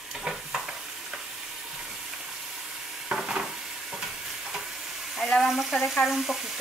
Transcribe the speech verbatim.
Ahí la vamos a dejar un poquito.